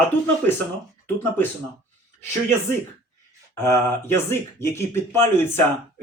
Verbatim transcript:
А тут написано, тут написано, що язик, язик, який підпалюється